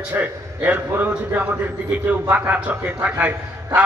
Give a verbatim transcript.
এরপরে হচ্ছে যে আমাদের দিকে কেউ বাঁকা চোখে তাকায়।